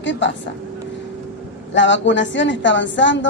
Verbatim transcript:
¿Qué pasa? La vacunación está avanzando.